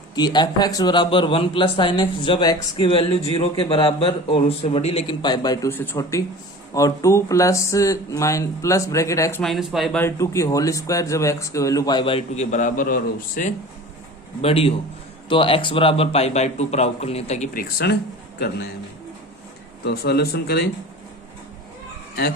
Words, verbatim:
कि F x बराबर one plus sine x जब एक्स की वैल्यू जीरो के बराबर और उससे बड़ी लेकिन पाई बाई टू से छोटी, और two plus mine plus bracket x minus pi by two की होल स्क्वायर जब एक्स की वैल्यू पाई बाई टू के बराबर और उससे बड़ी हो। तो एक्स बराबर पाई बाई टू पर अवकलनीयता की परीक्षण करना है हमें। तो सॉल्यूशन करें।